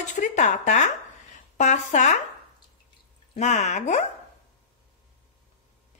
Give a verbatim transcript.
de fritar, tá? Passar na água.